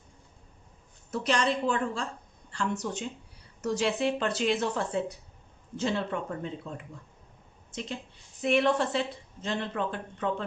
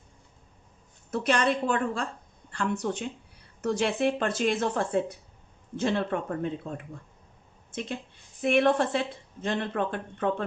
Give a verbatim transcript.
तो क्या रिकॉर्ड होगा, हम सोचें तो जैसे purchase of asset general proper में रिकॉर्ड हुआ, ठीक है, cell of asset general proper proper